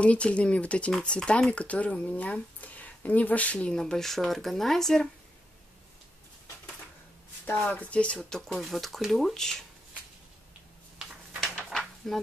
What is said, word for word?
дополнительными вот этими цветами, которые у меня не вошли на большой органайзер. Так, здесь вот такой вот ключ.